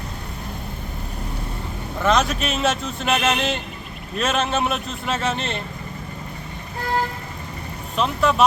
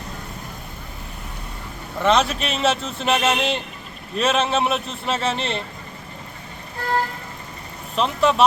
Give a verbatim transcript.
రాజకీయంగా చూసినా కానీ ఏ రంగంలో చూసినా కానీ సొంత